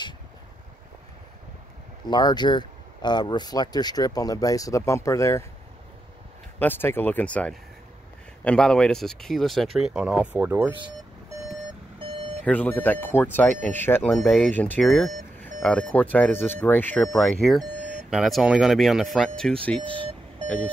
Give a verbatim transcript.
much larger uh, reflector strip on the base of the bumper there. Let's take a look inside. And by the way, this is keyless entry on all four doors. Here's a look at that quartzite and Shetland beige interior. Uh, the quartzite is this gray strip right here. Now that's only going to be on the front two seats. As you